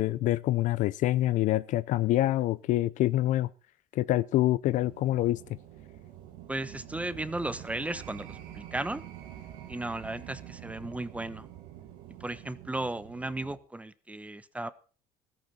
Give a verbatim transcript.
ver como una reseña, mirar qué ha cambiado, qué, qué es lo nuevo. ¿Qué tal tú? ¿Qué tal? ¿Cómo lo viste? Pues estuve viendo los trailers cuando los publicaron y no, la verdad es que se ve muy bueno. Y por ejemplo, un amigo con el que está